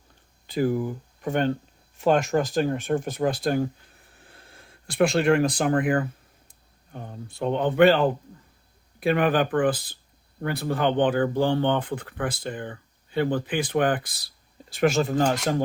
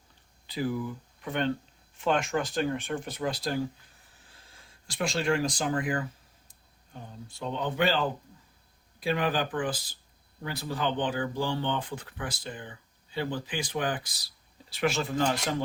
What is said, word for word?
to prevent flash rusting or surface rusting, especially during the summer here. Um, so I'll, I'll get them out of Epirost, rinse them with hot water, blow them off with compressed air, hit them with paste wax, especially if I'm not assembling